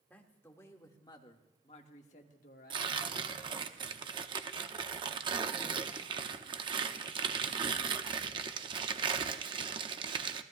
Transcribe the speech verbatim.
That's the way with Mother, Marjorie said to Dora.